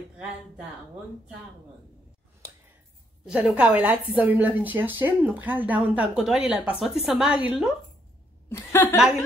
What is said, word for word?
Pral downtown. J'en ai au cas où là, tes amis me la viennent chercher, nous pral downtown. Quand on est là, pas sorti sans Maril, non? Maril